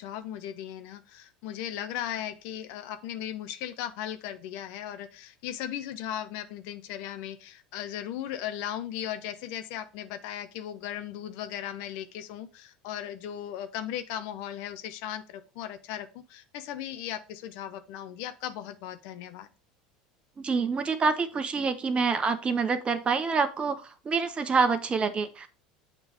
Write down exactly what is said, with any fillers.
सुझाव मुझे दिए ना, मुझे लग रहा है कि अ, आपने मेरी मुश्किल का हल कर दिया है और ये सभी सुझाव मैं अपनी दिनचर्या में अ, ज़रूर अ, लाऊँगी और जैसे-जैसे आपने बताया कि वो गर्म दूध वग़ैरह मैं लेके सोऊँ और जो अ, कमरे का माहौल है उसे शांत रखूँ और अच्छा रखूँ, मैं सभी ये आपके सुझाव अपनाऊँगी। आपका बहुत-बहुत धन्यवाद। जी, मुझे काफ़ी खुशी है कि मैं आपकी मदद कर पाई और आपको मेरे सुझाव अच्छे लगे।